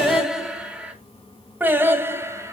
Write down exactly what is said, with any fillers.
(no speech)